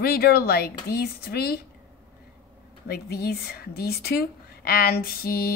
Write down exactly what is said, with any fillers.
reader like these three, like these these two, and he